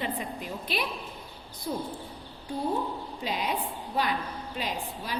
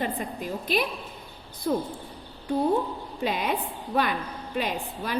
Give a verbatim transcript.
कर सकते हो। ओके, सो two plus one plus one